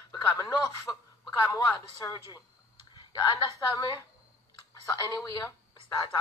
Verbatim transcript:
because I know because I want the surgery. You understand me? So anyway, start